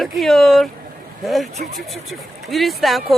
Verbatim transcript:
Korkuyor. Heh, çık çık çık çık. Virüsten korkuyor.